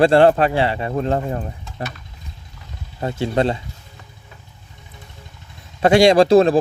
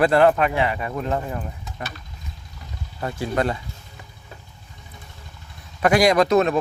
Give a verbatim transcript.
เบิดแล้วเนาะพักหญ้าขายหุ้นแล้วพี่น้องเนาะพากินเบิดละพักแง่ประตูน่ะ